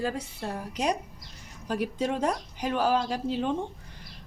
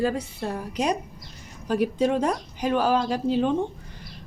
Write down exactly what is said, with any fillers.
لابس كاب، فجبت له ده حلو قوي عجبني لونه.